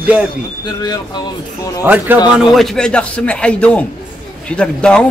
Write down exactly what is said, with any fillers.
دافي الدريه لقاوها مدفونه هاد الكابانوات بعدا خصهم يحيدوهم شي داك الداهم